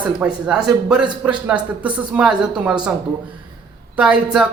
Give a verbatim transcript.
असेल पैशाचा, असे बरेच प्रश्न असतात. तसंच माझं तुम्हाला सांगतो, ताईचा